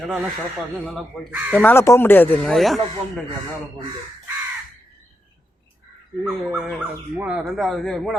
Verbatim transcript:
இடம்லாம் சிறப்பாக இருந்து நல்லா போயிட்டு மேலே போக முடியாது ஐயா, போக முடியாது, மேலே போக முடியாது. இது மூணு ரெண்டாவது மூணாவது